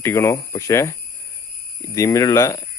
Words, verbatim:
കിട്ടിക്കണോ. പക്ഷേ ഇതിന്മേലുള്ള